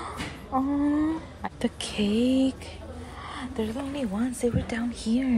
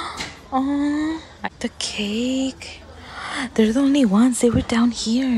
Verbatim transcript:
Oh, the cake. They're the only ones. They were down here.